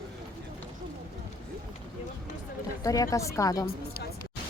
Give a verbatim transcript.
Вікторія Каскадо.